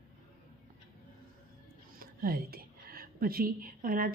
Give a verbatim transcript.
આ રીતે પછી આના